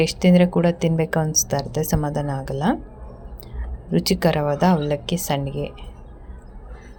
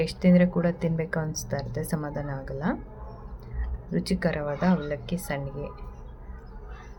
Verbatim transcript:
ಎಷ್ಟು ತಿಂದರೆ ಕೂಡ ತಿನ್ನಬೇಕು ಅನಿಸ್ತಾ ಇರುತ್ತೆ, ಸಮಾಧಾನ ಆಗಲ್ಲ. ರುಚಿಕರವಾದ ಅವಲಕ್ಕಿ ಸಂಡಿಗೆ